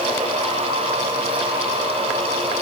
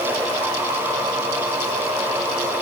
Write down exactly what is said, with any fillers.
(no speech)